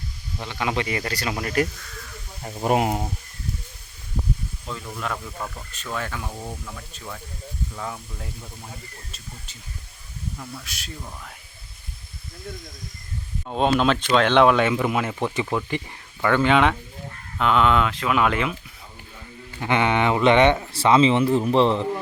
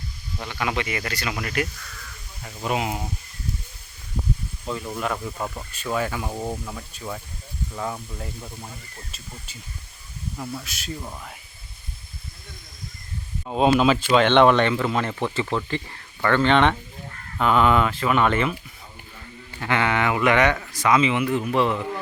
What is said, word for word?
அதெல்லாம் கணபதியை தரிசனம் பண்ணிவிட்டு அதுக்கப்புறம் கோவில் உள்ளார போய் பார்ப்போம். சிவாய நம்ம ஓம் நம சிவாய் எல்லாம் பிள்ளை எம்பெருமானி போச்சு போச்சு நம சிவாய் ஓம் நம சிவாய் எல்லா வல்ல எம்பெருமானியை போற்றி போற்றி பழமையான சிவன் ஆலயம். உள்ளார சாமி வந்து ரொம்ப